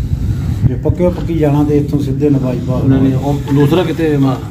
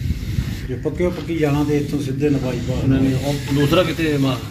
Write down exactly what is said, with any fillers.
पक्के पक्की जाना तो इतों सीधे नवाज बाग। दूसरा कितने